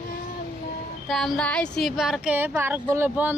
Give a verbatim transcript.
তা আমরা আইসি পার্কে, পার্ক বলে বন্ধ।